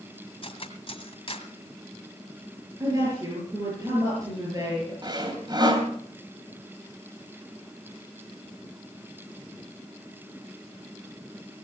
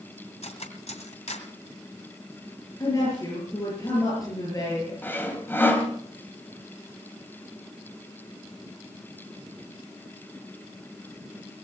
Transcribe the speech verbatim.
A nephew who had come up to his aid.